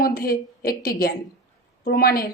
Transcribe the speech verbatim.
মধ্যে একটি জ্ঞান প্রমাণের